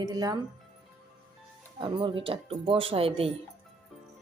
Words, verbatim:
দিলাম আর মুরগিটা একটু বসায় দিই।